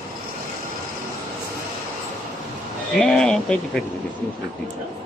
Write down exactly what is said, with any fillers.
ええ、帰って帰って帰って。